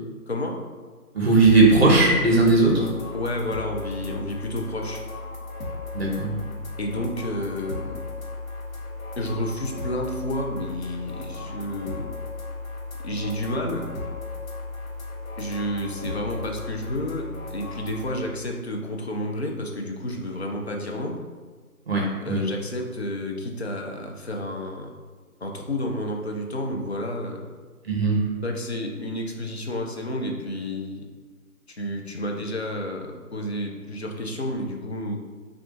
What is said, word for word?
Comment? Vous vivez proches les uns des autres? Ouais, voilà, on vit on vit plutôt proches D'accord. et donc heu, je refuse plein de fois, mais je j'ai du mal. Je C'est vraiment pas ce que je veux et puis des fois j'accepte contre mon gré parce que du coup je veux vraiment pas dire non. Ouais, Heu, oui. J'accepte, heu, quitte à faire un un trou dans mon emploi du temps, donc voilà, heu, Mmh. c'est vrai que c'est une exposition assez longue et puis tu tu m'as déjà, heu, posé plusieurs questions, mais du coup